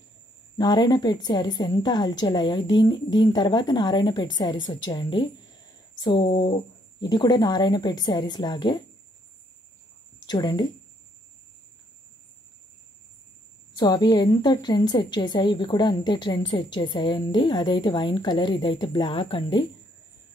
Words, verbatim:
నారాయణపేట శారీస్ ఎంత హల్చల్ అయ్యాయి. దీని దీని తర్వాత నారాయణపేట శారీస్ వచ్చాయండి. సో ఇది కూడా నారాయణపేట శారీస్ లాగే చూడండి. సో అవి ఎంత ట్రెండ్ సెట్ చేశాయి, ఇవి కూడా అంతే ట్రెండ్ సెట్ చేశాయండి. అదైతే వైన్ కలర్, ఇదైతే బ్లాక్ అండి.